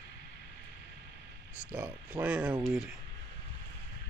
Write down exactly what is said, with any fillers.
Stop playing with it.